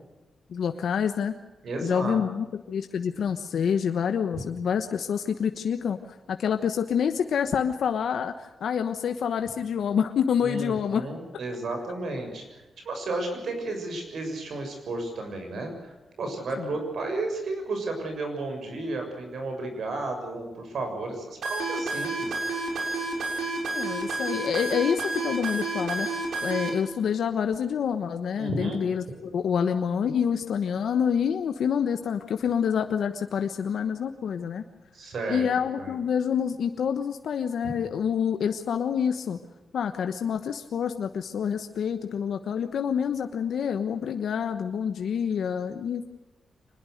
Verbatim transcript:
os locais, né? Já ouvi Exato. muita crítica de francês, de vários, de várias pessoas que criticam aquela pessoa que nem sequer sabe falar, ah, eu não sei falar esse idioma, no meu idioma. Uhum, exatamente. Tipo assim, eu acho que tem que existir, existir um esforço também, né? Pô, você vai para Sim. outro país, o que que você aprender um bom dia, aprender um obrigado, um por favor, essas palavras simples. É isso aí, é, é isso que todo mundo fala, né? É, eu estudei já vários idiomas, né? Dentre Uhum, eles o, o alemão e o estoniano e o finlandês também, porque o finlandês, apesar de ser parecido, não é a mesma coisa, né? E é certo, algo que eu é. vejo nos- em todos os países, né? O- eles falam isso. Ah, cara, isso mostra esforço da pessoa, respeito pelo local, ele pelo menos aprender um obrigado, um bom dia,